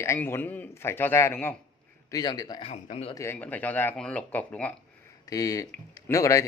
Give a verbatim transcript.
Anh muốn phải cho ra đúng không? Tuy rằng điện thoại hỏng chăng nữa thì anh vẫn phải cho ra, không nó lộc cộc đúng không ạ? Thì nước ở đây thì